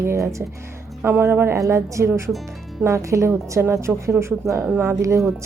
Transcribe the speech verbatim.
হয়ে গেছে। আমার আবার অ্যালার্জির ওষুধ না খেলে হচ্ছে না, চোখের ওষুধ না না দিলে হচ্ছে